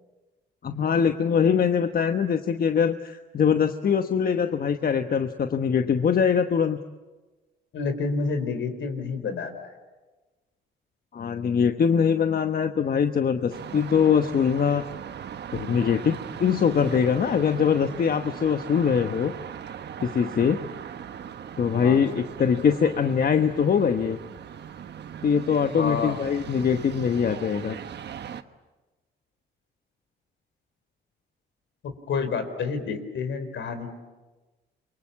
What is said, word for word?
हाँ लेकिन वही मैंने बताया ना, जैसे कि अगर जबरदस्ती वसूलेगा तो भाई कैरेक्टर उसका तो निगेटिव हो जाएगा तुरंत। लेकिन मुझे नेगेटिव नहीं बनाना है। हाँ निगेटिव नहीं बनाना है तो भाई जबरदस्ती तो वसूलना निगेटिव ही शो कर देगा ना। अगर जबरदस्ती आप उससे वसूल रहे हो किसी से, तो भाई हाँ। एक तरीके से अन्याय ही तो होगा ये। तो ये तो ऑटोमेटिक हाँ। भाई निगेटिव में ही आ जाएगा। तो कोई बात नहीं, देखते हैं कहानी।